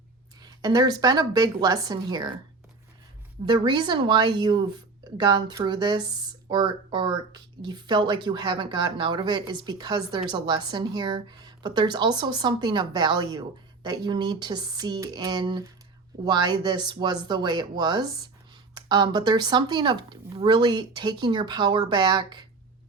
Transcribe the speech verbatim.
And there's been a big lesson here. The reason why you've gone through this or or you felt like you haven't gotten out of it is because there's a lesson here, but there's also something of value that you need to see in why this was the way it was. Um, but there's something of really taking your power back,